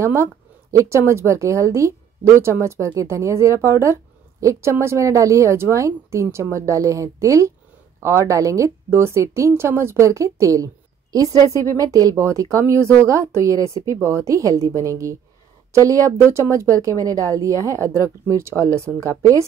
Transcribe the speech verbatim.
नमक, एक चम्मच भर के हल्दी, दो चम्मच भर के धनिया जीरा पाउडर, एक चम्मच मैंने डाली है अजवाइन, तीन चम्मच डाले हैं तिल और डालेंगे दो से तीन चम्मच भर के तेल। इस रेसिपी में तेल बहुत ही कम यूज होगा तो ये रेसिपी बहुत ही हेल्दी बनेगी। चलिए अब दो चम्मच भर के मैंने डाल दिया है अदरक मिर्च और लहसुन का पेस्ट।